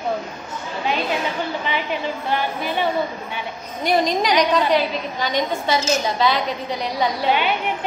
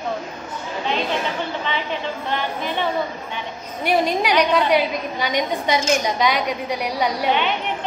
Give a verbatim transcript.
ನೀವು ನಿನ್ನೆ ಲೆಕ್ಕ ಹೇಳ್ಬೇಕಿತ್ತು. ನಾನು ಎಂತ ತರಲಿಲ್ಲ, ಬ್ಯಾಗ್ ಅದಿದ್ದೆಲ್ಲ ಎಲ್ಲ ಅಲ್ಲೇ